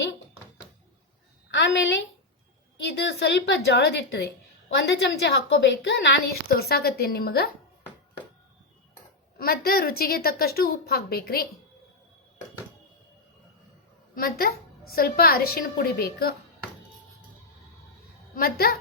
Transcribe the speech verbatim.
ಆಮೇಲೆ ಇದು ಸ್ವಲ್ಪ ಜೋಳದ ಹಿಟ್ಟು ಒಂದು ಚಮಚ ಹಾಕೋಬೇಕು. ನಾನು ಇಷ್ಟು ತೋರ್ಸಾಕತ್ತೀನಿ ನಿಮಗೆ. ಮತ್ತು ರುಚಿಗೆ ತಕ್ಕಷ್ಟು ಉಪ್ಪು ಹಾಕ್ಬೇಕ್ರಿ. ಮತ್ತು ಸ್ವಲ್ಪ ಅರಿಶಿಣ ಪುಡಿ ಬೇಕು. ಮತ್ತು